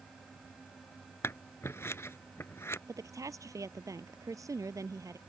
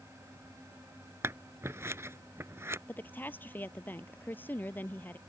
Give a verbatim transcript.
But the catastrophe at the bank occurred sooner than he had expected.